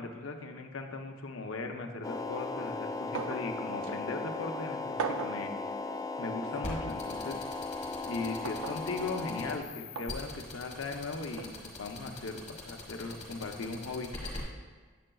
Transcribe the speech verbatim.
Tú sabes que a mí me encanta mucho moverme, hacer deportes, hacer cositas y como aprender deportes en específico me, me gusta mucho. Entonces, y si es contigo, genial, que qué bueno que estás acá de nuevo y vamos a hacer, a hacer compartir un hobby.